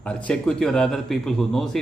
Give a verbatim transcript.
or check with your other people who knows it.